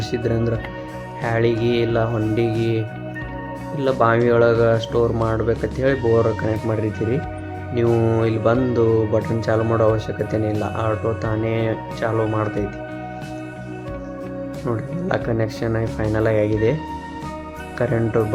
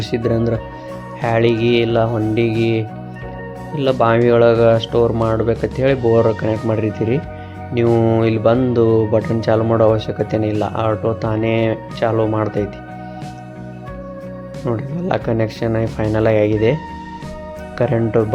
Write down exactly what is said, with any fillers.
ಸಿದ್ರಿ ಅಂದ್ರೆ ಹ್ಯಾಳಿಗೆ ಇಲ್ಲ ಹೊಂಡಿಗೆ ಇಲ್ಲ ಬಾವಿ ಒಳಗೆ ಸ್ಟೋರ್ ಮಾಡ್ಬೇಕಂತ ಹೇಳಿ ಬೋರ್ ಕನೆಕ್ಟ್ ಮಾಡಿರ್ತೀರಿ. ನೀವು ಇಲ್ಲಿ ಬಂದು ಬಟನ್ ಚಾಲು ಮಾಡೋ ಅವಶ್ಯಕತೆನೇ ಇಲ್ಲ, ಆಟೋ ತಾನೇ ಚಾಲು ಮಾಡ್ತೈತಿ. ನೋಡಿರಿ ಎಲ್ಲ ಕನೆಕ್ಷನ್ ಫೈನಲಾಗಿ ಆಗಿದೆ. ಕರೆಂಟು